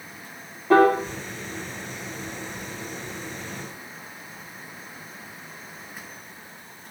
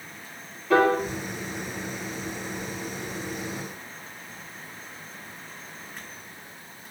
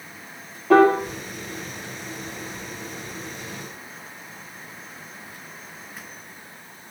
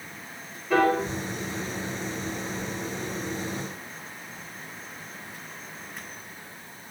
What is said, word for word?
(no speech)